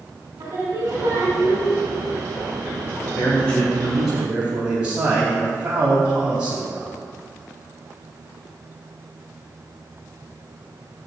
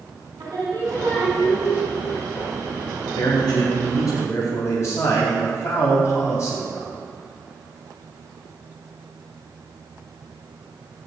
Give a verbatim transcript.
Parents should need to therefore lay aside a foul policy.